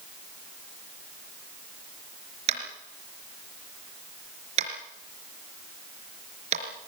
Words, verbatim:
(no speech)